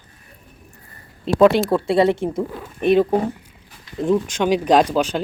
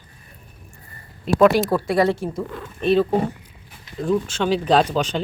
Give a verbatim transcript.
reporting করতে গেলে কিন্তু এইরকম রুট সমেত গাছ বসালে